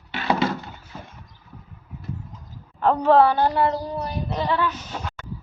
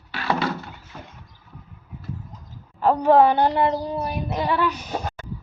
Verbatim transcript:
అబ్బా నన్ను అడుగు అయింది కదా.